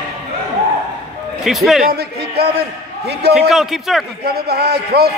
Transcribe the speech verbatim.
Keep spinning. Keep coming, keep coming. Keep going. Keep going, keep circling. Keep coming behind, cross.